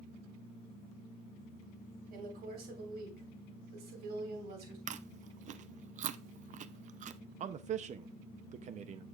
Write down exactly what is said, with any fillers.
In the course of a week, the civilian was... On the fishing, the Canadian